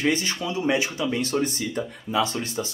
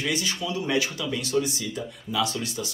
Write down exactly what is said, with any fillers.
vezes quando o médico também solicita na solicitação